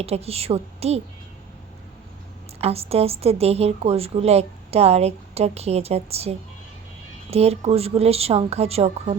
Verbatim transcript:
এটা কি সত্যি? আস্তে আস্তে দেহের কোষগুলো একটা আরেকটা খেয়ে যাচ্ছে। দেহের কোষগুলোর সংখ্যা যখন